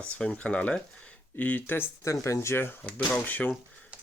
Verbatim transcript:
w swoim kanale. I test ten będzie odbywał się